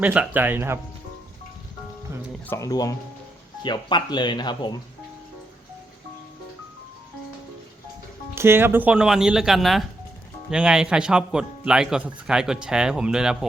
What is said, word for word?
ไม่สะใจนะครับสองดวงเขียวปัดเลยนะครับผมโอเคครับทุกคนวันนี้แล้วกันนะยังไงใครชอบกดไลค์กด ซับสไครบ์ กดแชร์ให้ผมด้วยนะผม